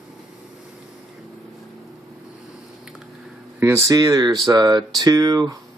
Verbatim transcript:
You can see there's uh, two